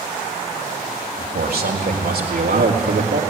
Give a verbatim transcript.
Or something must be allowed for the car.